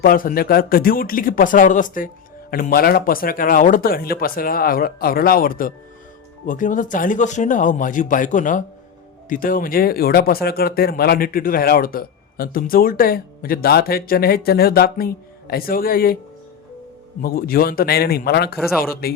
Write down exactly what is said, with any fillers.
पार संध्याकाळ कधी उठली की पसारा आवरत असते आणि मला ना पसारा करायला आवडतं आणि हिला पसारा आवर आवरायला आवडतं वगैरे. म्हणजे चांगली गोष्ट आहे ना. अहो माझी बायको ना तिथं म्हणजे एवढा पसारा करते आणि मला नीट नीट राहायला आवडतं आणि तुमचं उलट आहे. म्हणजे दात आहेत चने आहेत चने दात नाही ऐसा हो गया ये. मग जीवन तर नाही नाही मला ना खरंच आवडत नाही.